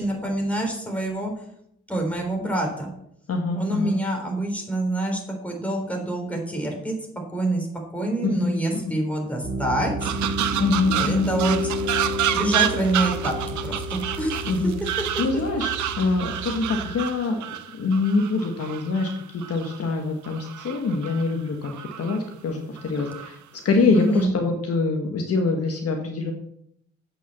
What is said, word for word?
напоминаешь своего, ой, моего брата. Ага, Он у ага. меня обычно, знаешь, такой долго-долго терпит, спокойный-спокойный, но Мгм. если его достать, Мгм. это вот бежать роняет тапки просто. Мгм. Ну, знаешь, а, скажем так, я не буду там, знаешь, какие-то устраивать там сцены. Я не люблю конфликтовать, как я уже повторилась. Скорее, я просто Мгм. вот э, сделаю для себя определенный